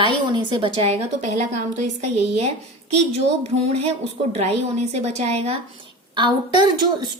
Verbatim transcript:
Dry होने से बचाएगा। तो पहला काम तो इसका यही है कि जो भ्रूण है उसको ड्राई होने से बचाएगा। आउटर जो